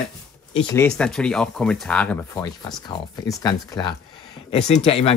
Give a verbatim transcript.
Ich lese natürlich auch Kommentare, bevor ich was kaufe, ist ganz klar. Es sind ja immer